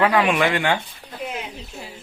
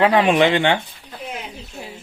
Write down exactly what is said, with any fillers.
ข้าน้ำมันไหลไปนะ